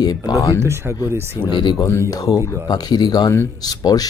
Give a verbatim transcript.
ফুলের গন্ধ, পাখির গান, স্পর্শ